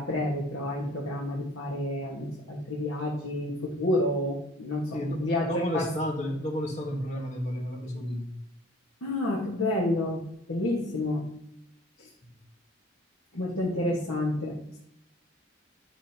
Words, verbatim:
a breve, però hai in programma di fare, non so, altri viaggi in futuro? Non so, Sì, do un viaggio dopo in pas l'estate dopo l'estate ho in programma di andare in Arabia Saudita. Ah, che bello, bellissimo, molto interessante.